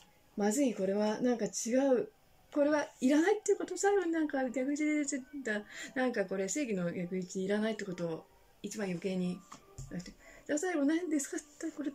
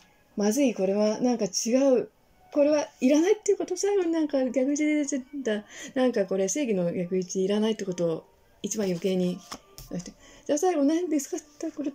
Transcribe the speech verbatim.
まずい、これはなんか違う、これはいらないっていうこと、最後になんか逆位置で出てた、なんかこれ正義の逆位置いらないってことを一番余計に、じゃあ最後何ですかって、これ